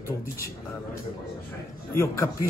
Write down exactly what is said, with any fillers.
dodici. Io capisco.